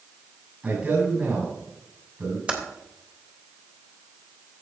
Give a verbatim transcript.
I tell you now, the